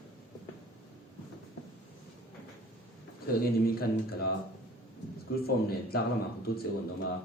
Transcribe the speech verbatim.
thel ni mi kan kala school form ne tlak lama tu che on doma